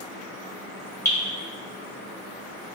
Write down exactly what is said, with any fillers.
(no speech)